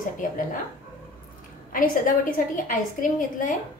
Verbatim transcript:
साठी आपल्याला आणि सजावटीसाठी आईस्क्रीम घेतलंय